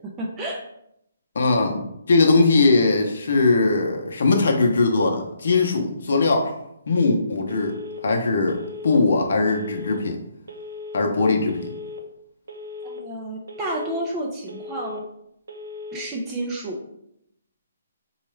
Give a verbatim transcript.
嗯，这个东西是什么材质制作的？金属、塑料、木质，还是布啊？还是纸制品？还是玻璃制品？呃，大多数情况是金属。